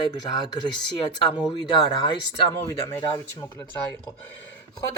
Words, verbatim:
რა აგრესია წამოვიდა, რა ის წამოვიდა, მე რა ვიცი მოკლედ რა იყო. ხო